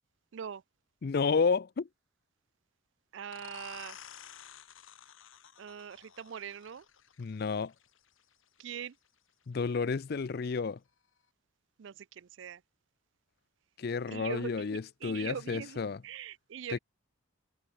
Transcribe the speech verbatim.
No. No. Ah, ah, Rita Moreno, ¿no? No. ¿Quién? Dolores del Río. No sé quién sea. ¿Qué Y yo, rollo? ¿Y y, y yo estudias bien, eso? y yo